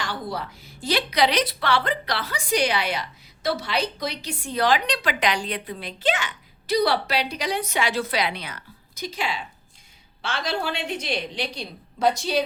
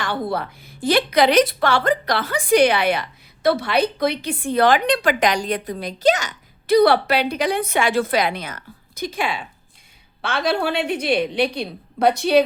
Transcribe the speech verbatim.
हुआ, ये करेज पावर कहाँ से आया? तो भाई कोई किसी और ने पटा लिया तुम्हें क्या? Two of pentacle and सैजोफेनिया। ठीक है, पागल होने दीजिए लेकिन बचिए।